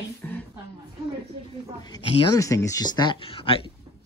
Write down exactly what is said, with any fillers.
And the other thing is just that I